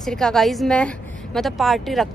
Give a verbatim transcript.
सिर्फ का गाइज मैं मतलब पार्टी रख